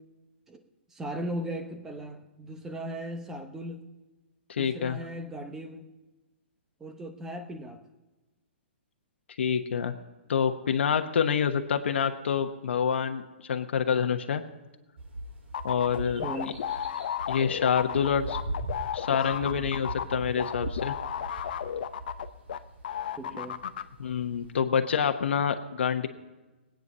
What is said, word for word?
सारंग हो गया एक पहला। दूसरा है शार्दुल। ठीक है। तीसरा है गांडीव। और चौथा है पिनाक। ठीक है, तो पिनाक तो नहीं हो सकता, पिनाक तो भगवान शंकर का धनुष है। और य- हम्म, ये शार्दुल और सारंग भी नहीं हो सकता मेरे हिसाब से। ठीक है। हम्म तो बचा अपना गांडीव।